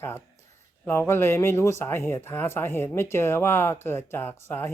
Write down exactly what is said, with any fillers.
กาศเราก็เลยไม่รู้สาเหตุหาสาเหตุไม่เจอว่าเกิดจากสาเหตุ